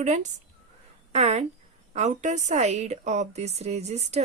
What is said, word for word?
students, and outer side of this resistor